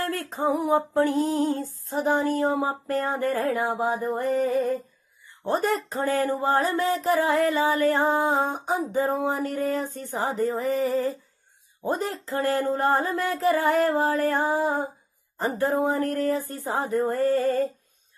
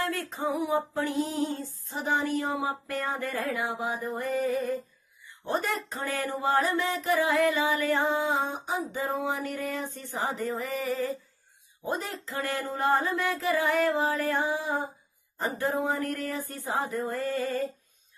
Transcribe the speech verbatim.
मैं खाऊं अपनी सदा नी मापियां दे रहना बाद होए ओ देखने नू वाल मैं कराए ला लिया अंदरों निरे असी सादे होए ओ देखने नू लाल मैं कराए वालिया अंदरों निरे असी सादे होए